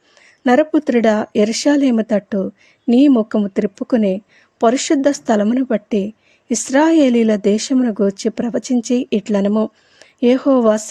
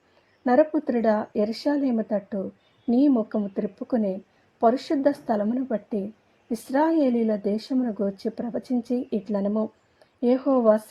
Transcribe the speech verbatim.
నరపుత్రుడా, యెరూషలేము తట్టు నీ ముఖము త్రిప్పుకుని పరిశుద్ధ స్థలమును బట్టి ఇశ్రాయేలీల దేశమును గూర్చి ప్రవచించి ఇట్లనము. యెహోవా